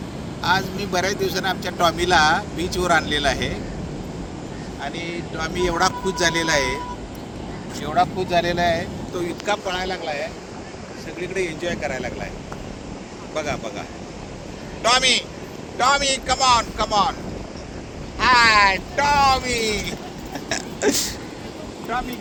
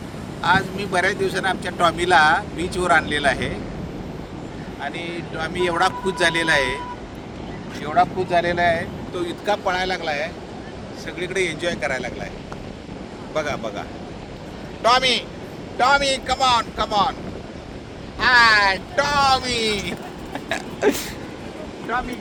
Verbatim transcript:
आज मी बऱ्याच दिवसांनी आमच्या टॉमीला बीचवर आणलेला आहे आणि टॉमी एवढा खुश झालेला आहे एवढा खुश झालेला आहे तो इतका पळायला लागला आहे, सगळीकडे एन्जॉय करायला लागला आहे. बघा बघा Tommy Tommy come on come on high Tommy Tommy